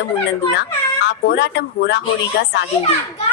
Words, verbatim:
ఉన్నందున ఆ పోరాటం హోరాహోరీగా సాగింది.